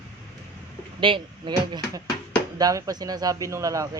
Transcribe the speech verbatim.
Hindi, ang dami pa sinasabi nung lalaki.